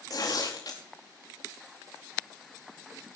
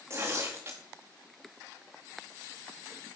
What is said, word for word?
(no speech)